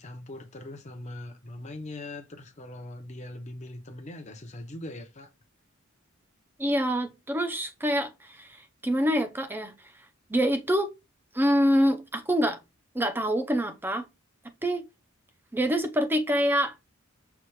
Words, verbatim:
campur terus sama mamanya, terus kalau dia lebih milih temennya agak susah juga ya, Kak. Iya, terus kayak gimana ya Kak ya, dia itu, mmm, aku nggak nggak tahu kenapa, tapi dia itu seperti kayak